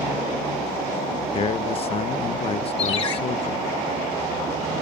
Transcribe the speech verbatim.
Here the sun and lights are circle.